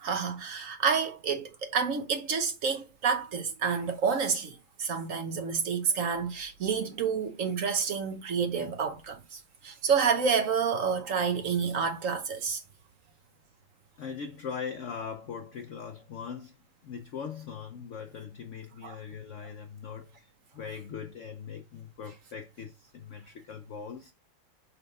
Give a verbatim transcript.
Haha. I it I mean it just take practice and honestly, sometimes the mistakes can lead to interesting creative outcomes. So have you ever uh, tried any art classes? I did try a poetry class once, which was fun, but ultimately I realized I'm not very good at making perfectly symmetrical balls.